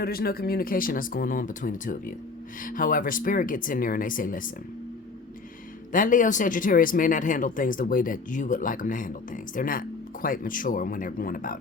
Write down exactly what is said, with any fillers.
There's no communication that's going on between the two of you. However, Spirit gets in there and they say, listen, that Leo Sagittarius may not handle things the way that you would like them to handle things. They're not quite mature when they're going about it.